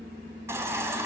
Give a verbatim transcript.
(no speech)